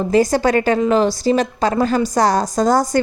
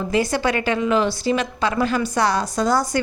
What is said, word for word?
దేశ పర్యటనలో శ్రీమద్ పరమహంస సదాశివ